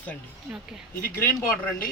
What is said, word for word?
ఇది green border అండి.